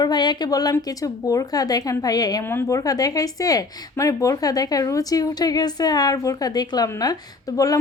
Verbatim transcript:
ভাইয়াকে বললাম কিছু বোরখা দেখেন, ভাইয়া এমন বোরখা দেখাইছে মানে বোরখা দেখার রুচি উঠে গেছে আর বোরখা দেখলাম না। তো বললাম